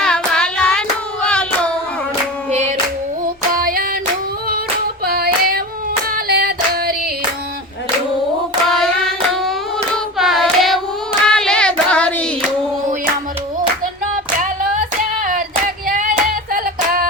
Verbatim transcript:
વાલાનું અલોણું હે રૂપયાનું રૂપ એવું આલે ધર્યું રૂપયાનું રૂપ એવું આલે ધર્યું અમૃતનો પ્યાલો ચાર જગ્યાએ સલકા